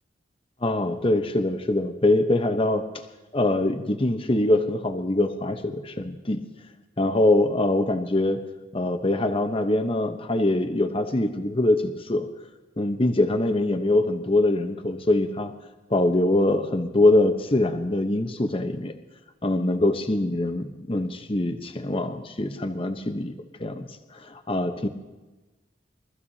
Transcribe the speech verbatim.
哦，对，是的，是的，北北海道，呃，一定是一个很好的一个滑雪的圣地。然后，呃，我感觉，呃，北海道那边呢，它也有它自己独特的景色，嗯，并且它那边也没有很多的人口，所以它保留了很多的自然的因素在里面，嗯，能够吸引人们去前往、去参观、去旅游这样子。啊、挺